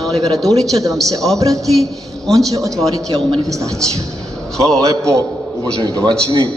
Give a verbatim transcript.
Olivera Dulića da vam se obrati, on će otvoriti ovu manifestaciju. Hvala lepo, uvaženi domaćini.